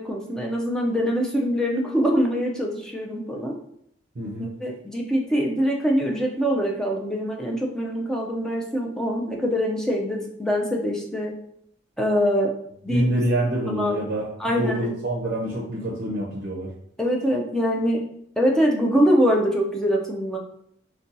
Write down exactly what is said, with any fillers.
konusunda en azından deneme sürümlerini kullanmaya çalışıyorum falan. Hı hı. Ve G P T direkt hani ücretli olarak aldım. Benim hani en çok memnun kaldığım versiyon o. Ne kadar hani şey de- dense de işte e, değil Birileri yerde bulundu ya falan. da Google Aynen. son dönemde çok büyük atılım yaptı diyorlar. Evet evet yani evet evet Google da bu arada çok güzel atımlar.